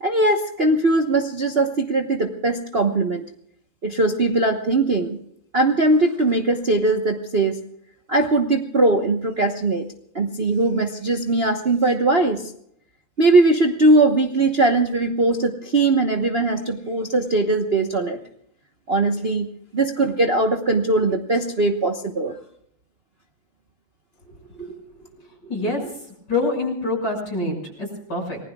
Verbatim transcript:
And yes, confused messages are secretly the best compliment. It shows people are thinking. I'm tempted to make a status that says, I put the pro in procrastinate and see who messages me asking for advice. Maybe we should do a weekly challenge where we post a theme and everyone has to post a status based on it. Honestly, this could get out of control in the best way possible. Yes, pro in procrastinate is perfect.